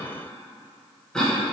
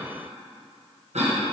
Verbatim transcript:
(no speech)